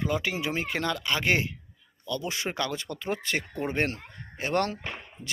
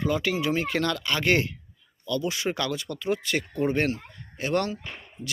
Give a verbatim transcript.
plotting জমি কেনার আগে অবশ্যই কাগজপত্র চেক করবেন এবং